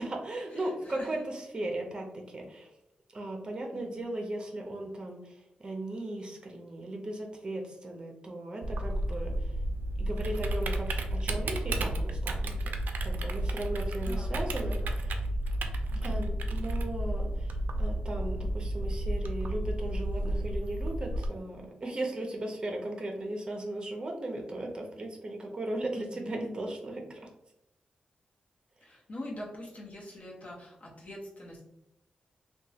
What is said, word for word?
Да, ну, в какой-то сфере, опять-таки. А, понятное дело, если он там, э, неискренний или безответственный, то это как бы и говорит о нём как о человеке, и как он станет. Как бы они всё равно взаимосвязаны. А, но, а, там, допустим, из серии "Любит он животных или не любит", э, если у тебя сфера конкретно не связана с животными, то это, в принципе, никакой роли для тебя не должно играть. Ну и, допустим, если это ответственность